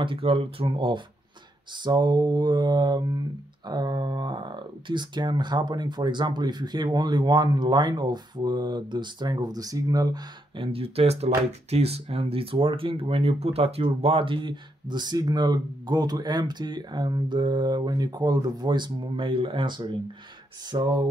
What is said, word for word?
mathematical turn off. So um, uh, this can happening, for example, if you have only one line of uh, the strength of the signal and you test like this and it's working, when you put at your body the signal go to empty, and uh, when you call the voicemail answering. So